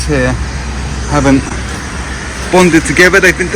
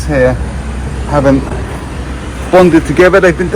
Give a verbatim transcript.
here haven't bonded together. They've been